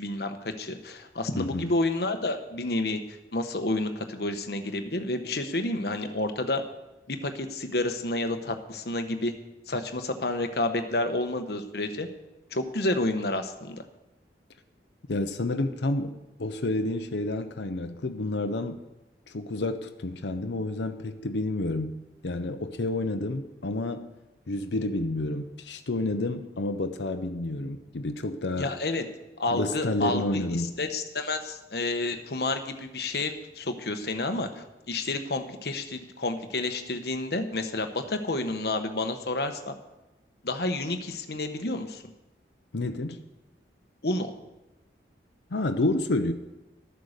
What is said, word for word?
bilmem kaçı. Hı Aslında bu hı. gibi oyunlar da bir nevi masa oyunu kategorisine girebilir ve bir şey söyleyeyim mi? Hani ortada bir paket sigarasına ya da tatlısına gibi saçma sapan rekabetler olmadığı sürece çok güzel oyunlar aslında. Yani sanırım tam o söylediğin şeyden kaynaklı. Bunlardan çok uzak tuttum kendimi. O yüzden pek de bilmiyorum. Yani okey oynadım ama yüz biri bilmiyorum. Pişti oynadım ama batağı bilmiyorum gibi. Çok daha Ya evet, basit algı hallerini algı oynadım. ister istemez e, kumar gibi bir şeye sokuyor seni ama işleri komplikeştir, komplikeleştirdiğinde mesela Batak oyununun abi bana sorarsan daha unik ismi ne biliyor musun? Nedir? Uno. Ha, doğru söylüyor.